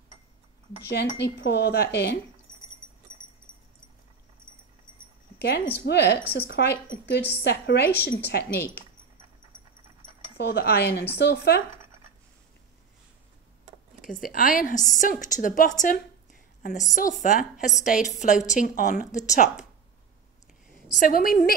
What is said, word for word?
Gently pour that in. Again, this works as quite a good separation technique for the iron and sulphur, because the iron has sunk to the bottom and the sulphur has stayed floating on the top. So when we mix